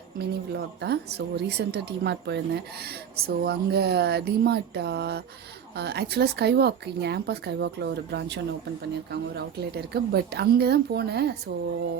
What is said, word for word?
Mini vlog தான். So ரீசெண்டாக DMart போயிருந்தேன். ஸோ அங்கே டிமார்ட் ஆக்சுவலாக ஸ்கைவாக் இங்கே ஆம்பா ஸ்கைவாக்கில் ஒரு பிரான்ச் ஒன்று ஓப்பன் பண்ணியிருக்காங்க, ஒரு அவுட்லெட் இருக்குது. பட் அங்கே தான் போனேன். ஸோ